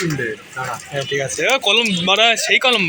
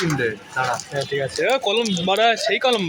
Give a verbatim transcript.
হ্যাঁ ঠিক আছে, কলম মারা সেই কলম